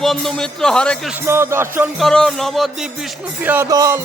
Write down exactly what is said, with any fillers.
বন্ধু মিত্র হরে কৃষ্ণ দর্শন করো নবদ্বীপ বিষ্ণুপ্রিয়া দল।